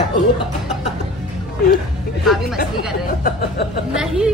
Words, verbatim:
भाभी मछली कर रहे हैं नहीं